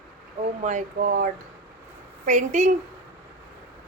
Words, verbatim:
Oh my god. Painting?